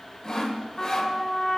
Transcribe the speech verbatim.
(no speech)